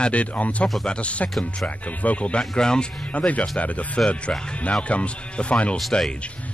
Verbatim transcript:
added on top of that a second track of vocal backgrounds, and they've just added a third track. Now comes the final stage.